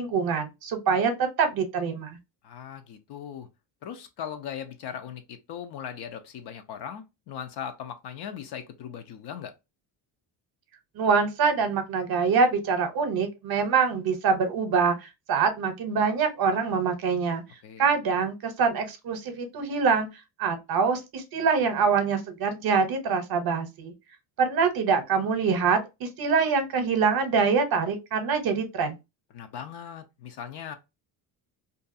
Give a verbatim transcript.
lingkungan supaya tetap diterima. Ah, gitu. Terus kalau gaya bicara unik itu mulai diadopsi banyak orang, nuansa atau maknanya bisa ikut berubah juga nggak? Nuansa dan makna gaya bicara unik memang bisa berubah saat makin banyak orang memakainya. Oke. Kadang kesan eksklusif itu hilang atau istilah yang awalnya segar jadi terasa basi. Pernah tidak kamu lihat istilah yang kehilangan daya tarik karena jadi tren? Pernah banget. Misalnya